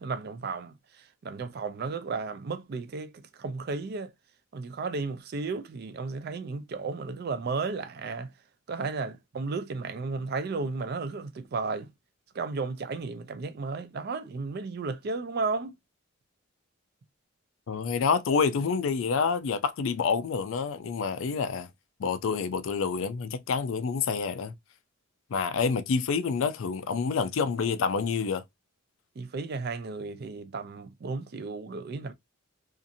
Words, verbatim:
Nó nằm trong phòng, nằm trong phòng nó rất là mất đi cái cái không khí á, ông chịu khó đi một xíu thì ông sẽ thấy những chỗ mà nó rất là mới lạ, có thể là ông lướt trên mạng ông không thấy luôn, nhưng mà nó rất là tuyệt vời. Cái ông vô ông trải nghiệm cảm giác mới đó, vậy mình mới đi du lịch chứ, đúng không? Rồi đó, tôi thì tôi muốn đi vậy đó, giờ bắt tôi đi bộ cũng được nữa, nhưng mà ý là bộ tôi thì bộ tôi lười lắm, chắc chắn tôi phải muốn xe rồi đó. Mà ê, mà chi phí bên đó thường ông mấy lần trước ông đi tầm bao nhiêu vậy? Chi phí cho hai người thì tầm bốn triệu rưỡi nè.